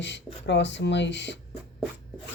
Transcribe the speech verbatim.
próximas